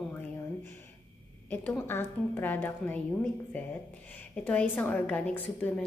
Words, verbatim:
Ngayon, itong aking product na Yumic Vet, ito ay isang organic supplement